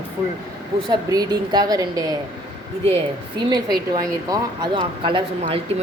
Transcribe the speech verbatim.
Full புதுசாக ப்ரீடிங்காக ரெண்டு இது ஃபீமேல் ஃபைட்ரு வாங்கியிருக்கோம். அதுவும் கலர் சும்மா அல்டிமேட்.